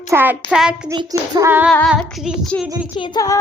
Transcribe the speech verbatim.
Tak tak riki tak, riki riki tak.